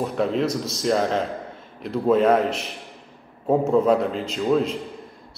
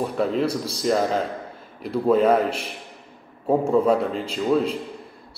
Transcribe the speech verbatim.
Fortaleza, do Ceará e do Goiás, comprovadamente hoje,